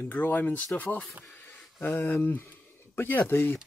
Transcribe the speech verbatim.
and grime and stuff off. Um, but yeah, the